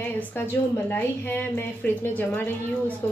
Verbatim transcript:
इसका जो मलाई है मैं फ्रिज में जमा रही हूँ, उसको